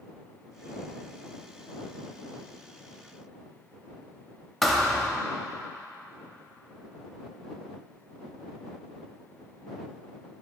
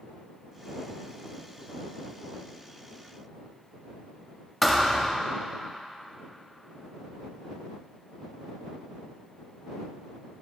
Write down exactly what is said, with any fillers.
(no speech)